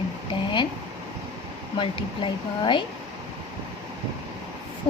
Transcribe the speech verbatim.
ten multiply by